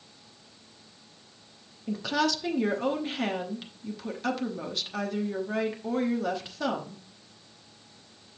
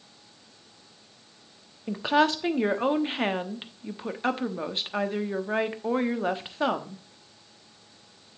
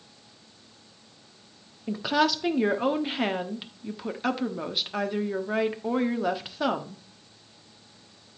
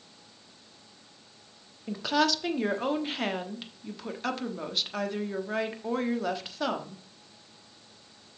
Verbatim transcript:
In clasping your own hand, you put uppermost either your right or your left thumb.